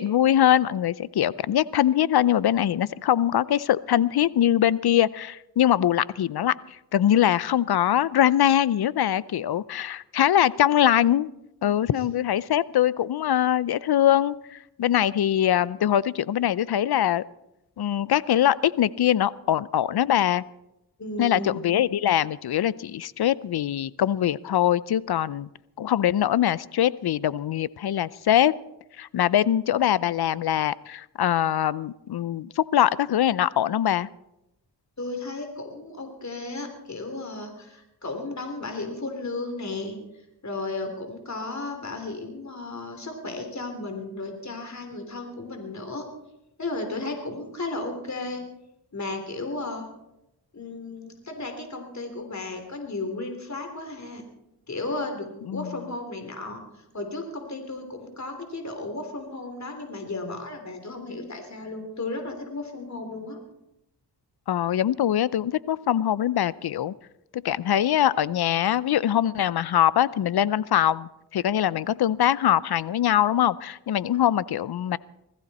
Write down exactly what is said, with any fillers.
vui hơn, mọi người sẽ kiểu cảm giác thân thiết hơn, nhưng mà bên này thì nó sẽ không có cái sự thân thiết như bên kia. Nhưng mà bù lại thì nó lại gần như là không có drama gì hết, và kiểu khá là trong lành. Ừ, xong tôi thấy sếp tôi cũng uh, dễ thương. Bên này thì uh, từ hồi tôi chuyển qua bên này tôi thấy là um, các cái lợi ích này kia nó ổn ổn đó bà. Ừ. Nên là trộm vía thì đi làm thì chủ yếu là chỉ stress vì công việc thôi, chứ còn cũng không đến nỗi mà stress vì đồng nghiệp hay là sếp. Mà bên chỗ bà bà làm là uh, phúc lợi các thứ này nó ổn không bà? Tôi thấy cũng ok á, kiểu ờ, cũng đóng bảo hiểm full lương nè, rồi ờ, cũng có bảo hiểm ờ, sức khỏe cho mình rồi cho hai người thân của mình nữa. Thế rồi tôi thấy cũng khá là ok. Mà kiểu ờ, ừm, tính ra cái công ty của bà có nhiều green flag quá ha, kiểu ờ, được Ừ. work from home này nọ. Hồi trước công ty tôi cũng có cái chế độ work from home đó, nhưng mà giờ bỏ rồi bà, tôi không hiểu tại sao luôn. Tôi rất là thích work from home luôn á. Ờ, giống tôi á, tôi cũng thích work from home lắm bà, kiểu tôi cảm thấy á, ở nhà á, ví dụ như hôm nào mà họp á thì mình lên văn phòng thì coi như là mình có tương tác họp hành với nhau đúng không, nhưng mà những hôm mà kiểu mà